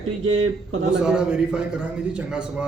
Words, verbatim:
ਜੇ ਪਤਾ ਲੱਗੇ ਸਾਰਾ ਵੈਰੀਫਾਈ ਕਰਾਂਗੇ ਜੀ। ਚੰਗਾ ਸਵਾਲ